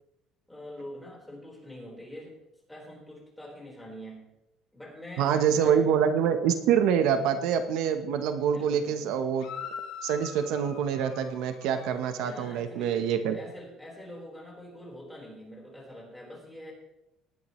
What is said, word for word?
अ, लोग ना संतुष्ट नहीं होते, ये असंतुष्टता की निशानी है। बट मैं हाँ, जैसे मैं वही बोला कि मैं स्थिर नहीं रह पाते अपने मतलब गोल को बिल्कुल लेके, स- वो सेटिस्फेक्शन उनको नहीं रहता कि मैं क्या करना चाहता हूँ लाइफ में, एक्चुअली ये कर। ऐसे ऐसे लोगों का ना कोई गोल होता नहीं है, मेरे को तो ऐसा लगता है, बस ये है